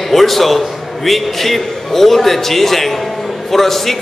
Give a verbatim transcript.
Also, we keep all the ginseng for a six